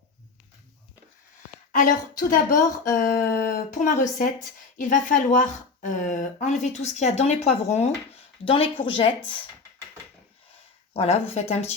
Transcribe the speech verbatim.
Alors, tout d'abord, euh, pour ma recette, il va falloir euh, enlever tout ce qu'il y a dans les poivrons, dans les courgettes. Voilà, vous faites un petit